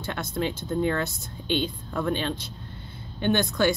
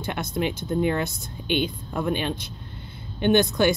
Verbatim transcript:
to estimate to the nearest eighth of an inch. In this case,